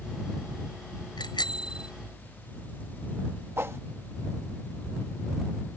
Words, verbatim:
(no speech)